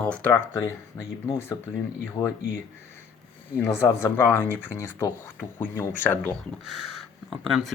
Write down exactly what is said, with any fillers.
в тракторі наїбнувся, то він його і, і назад забрав, і мені приніс ту, ту хуйню взагалі дохлу. В принципі,